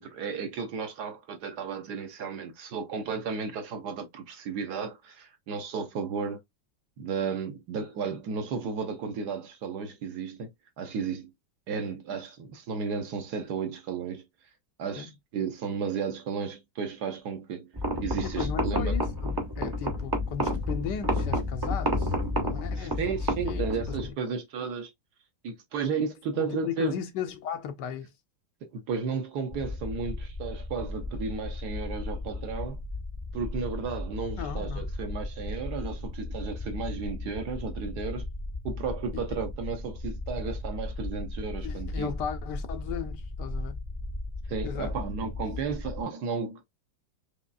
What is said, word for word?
É, é aquilo que nós estávamos, que eu até estava a dizer inicialmente, sou completamente a favor da progressividade, não sou a favor da, da, olha, não sou a favor da quantidade de escalões que existem. Acho que existe, N, acho que, se não me engano, são sete ou oito escalões. Acho que são demasiados escalões que depois faz com que exista Mas este não é só problema. isso. É tipo, quando os dependentes, se és casado, não é? Sim, sim, tem essas coisas todas. E que depois é isso que tu estás a Multiplicas dizer. isso vezes quatro para isso. Depois não te compensa muito, estás quase a pedir mais cem euros ao patrão, porque na verdade não Não, estás a não. receber mais cem euros, ou se for preciso estás a receber mais vinte euros ou trinta euros. O próprio patrão também só precisa estar a gastar mais trezentos euros Ele contigo. está a gastar duzentos, estás a ver? Sim, Exato. epá, não compensa, ou se não,